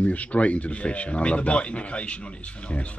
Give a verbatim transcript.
You're straight into the fish, yeah. and I, I mean, love the bite that. indication on it is phenomenal. Yeah.